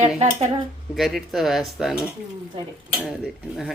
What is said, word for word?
గరిటతో వేస్తాను. అది